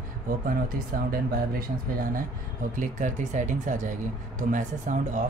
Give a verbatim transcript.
Open होती sound and vibrations पे जाना है और क्लिक करती सेटिंग्स आ जाएगी। तो मैसेज साउंड ऑफ